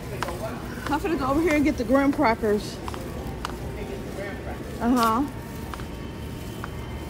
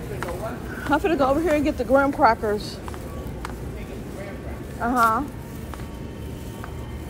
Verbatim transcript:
I'm finna go over here and get the graham crackers. Uh-huh.